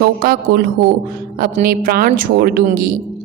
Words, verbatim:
शोकाकुल हो अपने प्राण छोड़ दूंगी।